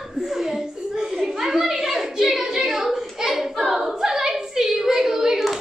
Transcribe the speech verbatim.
Yes. My money goes jiggle jiggle and fall till I see wiggle wiggle.